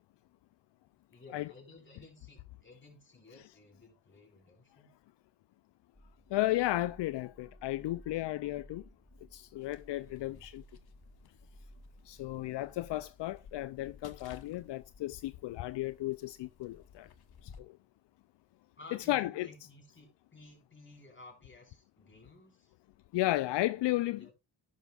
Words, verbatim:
Yeah, I I don't. I didn't see. I didn't see it. You did play Redemption. uh, yeah, I played. I played. I do play R D R two. It's Red Dead Redemption two. So yeah, that's the first part, and then comes R D R. That's the sequel. R D R two is the sequel of that. So Ah, it's so you're fun. playing It's P C, P, P, uh, P S games? yeah, yeah. I play only. Yeah.